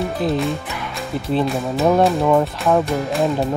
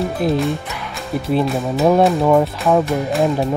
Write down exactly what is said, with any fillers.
A between the Manila North Harbor and the